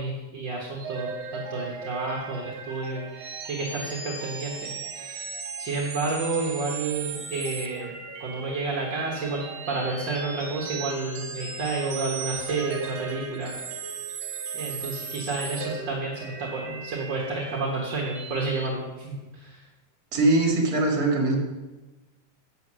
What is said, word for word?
y asuntos tanto del trabajo, del estudio, que hay que estar siempre pendiente. Sin embargo, igual eh, cuando uno llega a la casa, igual para pensar en otra cosa, igual me distraigo, veo alguna serie, una película. Entonces quizás en eso también se me, está, se me puede estar escapando el sueño, por eso llamarlo. Sí, sí, claro, sabe cambiar.